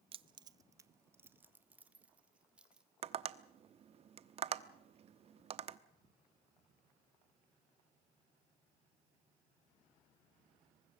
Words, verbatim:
(no speech)